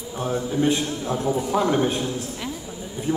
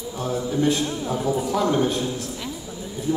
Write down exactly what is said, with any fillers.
uh, emission, uh, global climate emissions.